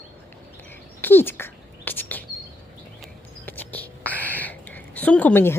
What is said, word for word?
Кітька, кітьки, кітьки. Сумку мені